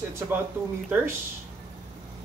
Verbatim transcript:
It's about two meters.